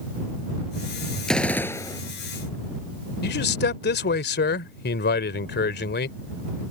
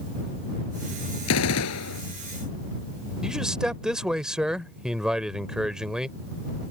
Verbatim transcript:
"You just step this way, sir," he invited encouragingly.